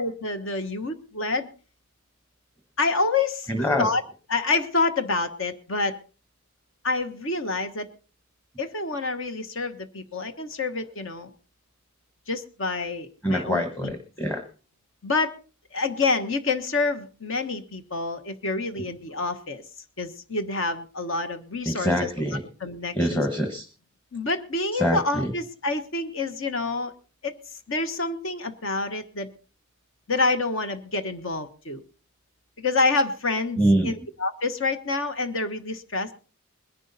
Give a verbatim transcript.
the, the youth led. I always Yeah. thought I, I've thought about it, but I've realized that if I want to really serve the people, I can serve it, you know, just by In my a own quiet way. means. Yeah. But again, you can serve many people if you're really in the office because you'd have a lot of resources, a lot Exactly. of connections. Resources. But being in the Exactly. office, I think is, you know, it's there's something about it that that I don't want to get involved to because I have friends in Mm. the office right now and they're really stressed